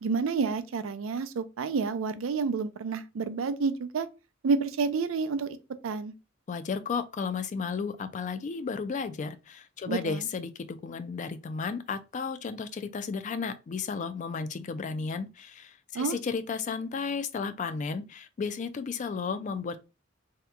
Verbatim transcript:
Gimana ya caranya supaya warga yang belum pernah berbagi juga lebih percaya diri untuk ikutan? Wajar kok kalau masih malu, apalagi baru belajar. Coba deh Gitu. sedikit dukungan dari teman atau contoh cerita sederhana, bisa loh memancing keberanian. Sesi Oh, cerita santai setelah panen, biasanya tuh bisa loh membuat